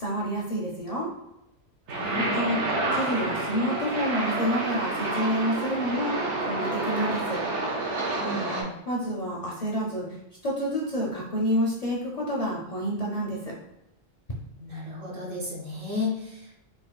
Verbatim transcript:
伝わりやすいですよ。次にはスマートフォンを見せながら説明をするのも合理的なんです。まずは焦らず一つずつ確認をしていくことがポイントなんです。なるほどですね。